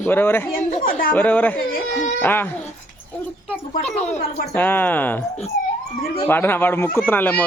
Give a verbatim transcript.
ఒరే ఒరే ఒరే ఒరే వాడు వాడు ముక్కుతున్నాలేమో